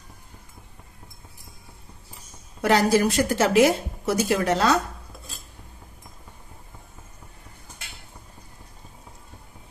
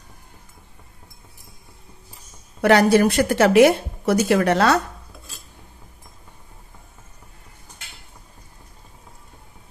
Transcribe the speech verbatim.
ஒரு அஞ்சு நிமிஷத்துக்கு அப்படியே கொதிக்க விடலாம்.